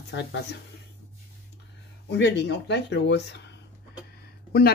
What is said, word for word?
Zeit was. Und wir legen auch gleich los.